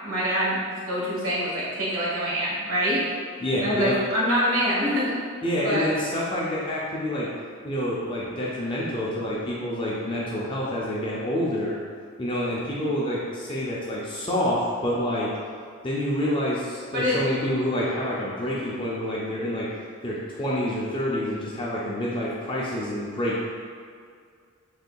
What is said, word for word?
My dad's go-to saying was, like, "Take it like a man," right? Yeah, And I was like, yep. "I'm not a man." Yeah, and But then stuff like that could be, like, you know, like, detrimental to, like, people's, like, mental health as they get older, you know, and then people would, like, say that's, like, soft, but, like, then you realize But there's so it many people who, like, have, like, a breaking point where, like, they're in, like, their twenties or thirties and just have, like, a midlife crisis and break.